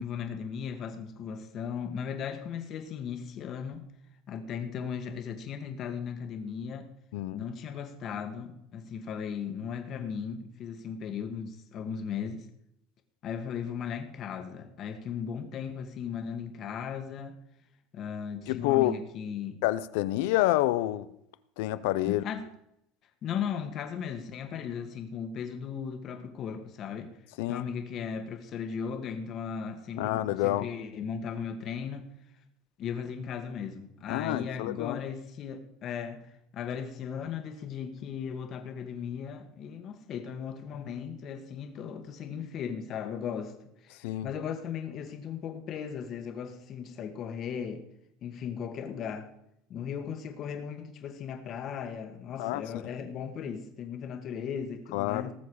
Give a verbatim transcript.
vou na academia, faço musculação. Na verdade, comecei assim esse ano. Até então eu já, já tinha tentado ir na academia, Hum, não tinha gostado. Assim, falei, não é pra mim. Fiz assim um período, uns, alguns meses. Aí eu falei, vou malhar em casa. Aí eu fiquei um bom tempo assim, malhando em casa. Ah, tinha uma amiga tipo, que. calistenia ou tem aparelho? Ah, não, não, em casa mesmo, sem aparelhos, assim, com o peso do, do próprio corpo, sabe? Tem uma Sim. amiga que é professora de yoga, então ela Ah, sempre, legal. sempre montava o meu treino e eu fazia em casa mesmo. Ah, Aí isso é agora legal. esse, é, agora esse ano eu decidi que ia voltar pra academia e não sei, tô em outro momento e assim, tô, tô seguindo firme, sabe? Eu gosto. Mas Sim. eu gosto também, eu sinto um pouco preso às vezes, eu gosto assim de sair correr, enfim, em qualquer lugar. No Rio eu consigo correr muito, tipo assim, na praia. Nossa, Ah, sim, é, é bom por isso. Tem muita natureza e tudo mais. claro.